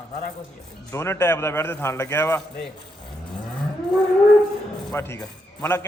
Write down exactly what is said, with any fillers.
ਸਾਰਾ ਕੁਝ ਦੋਨੇ ਟੈਪ ਦਾ ਬੈਠ ਤੇ ਥਣ ਲੱਗਿਆ ਵਾ ਦੇਖ ਬਾ ਠੀਕ ਆ ਮਤਲਬ